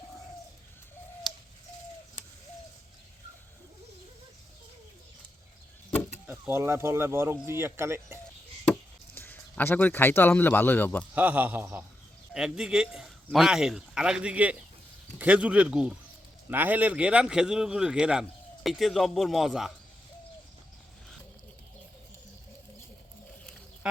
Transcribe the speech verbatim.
পল্লায় পল্লায় বরফ দিয়ে এককালে আশা করি খাই তো আলহামদুলিল্লাহ ভালোই বাবা। হ্যাঁ হ্যাঁ হ্যাঁ হ্যাঁ একদিকে নাহেল আর একদিকে খেজুরের গুড়, নাহেলের ঘেরান খেজুরের গুড়ের ঘেরান, এইতে জব্বর মজা।